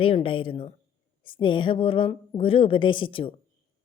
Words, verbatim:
ഉണ്ടായിരുന്നു. സ്നേഹപൂർവ്വം ഗുരു ഉപദേശിച്ചു.